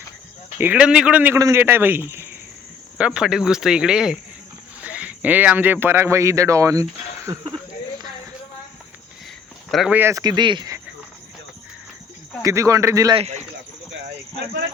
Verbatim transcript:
इकडून इकडून इकडून गेट आहे भाई. का फटीत घुसतो इकडे. हे आमचे पराग भाई द डॉन. पराग भाई आज किती किती कॉन्ट्रॅक्ट दिलाय.